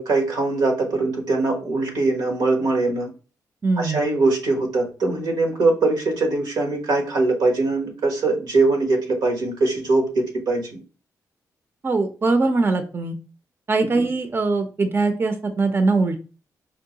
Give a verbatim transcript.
काही खाऊन जातात, परंतु त्यांना उलटी येणं, मळमळ येणं, हं. अशाही गोष्टी होतात. तर म्हणजे नेमकं परीक्षेच्या दिवशी आम्ही काय खाल्लं पाहिजे आणि कसं जेवण घेतलं पाहिजे, कशी झोप घेतली पाहिजे? हो, बरोबर म्हणालात तुम्ही. हं, हं. काही-काही अ, विद्यार्थी असतात ना, त्यांना उलटी